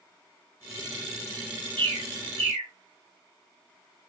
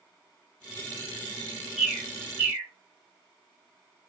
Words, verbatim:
(no speech)